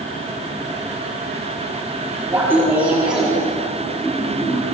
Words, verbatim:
What is a locality?